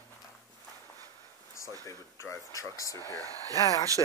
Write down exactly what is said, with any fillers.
It's like they would drive trucks through here. Yeah, actually.